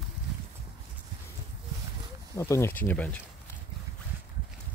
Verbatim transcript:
No to niech ci nie będzie.